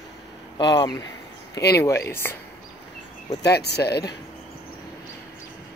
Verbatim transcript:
Um, anyways, with that said,